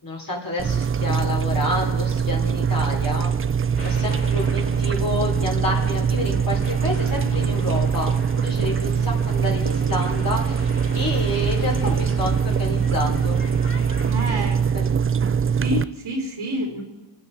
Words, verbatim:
nonostante adesso stia lavorando, studiando in Italia, ho sempre l'obiettivo di andarmene a vivere in qualche paese, sempre in Europa. Mi piacerebbe un sacco andare in Islanda e in realtà mi sto anche organizzando. Eh, sì, sì, sì.